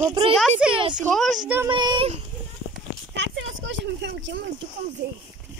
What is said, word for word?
Сега се разхождаме. Как се разхождаме? Отиваме тук вверх.